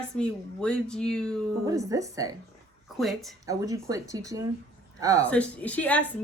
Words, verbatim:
Asked me, would you... Well, what does this say? Quit. Oh, would you quit teaching? Oh. So she, she asked me.